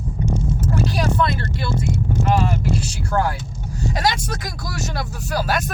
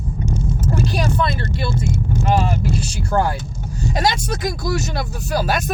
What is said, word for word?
we can't find her guilty uh, because she cried. And that's the conclusion of the film. That's the